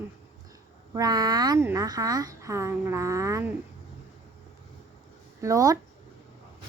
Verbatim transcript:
ร้านนะคะทางร้านรถ